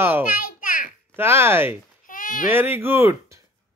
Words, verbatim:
তাই very good.